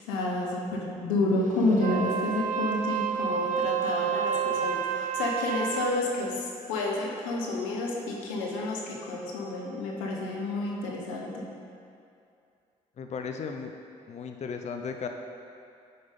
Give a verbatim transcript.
O sea, súper duro como llegar hasta ese punto y cómo trataban a las personas. O sea, quiénes son los que os- pueden ser consumidos y quiénes son los que consumen. Me parece muy interesante. Me parece mu- muy interesante.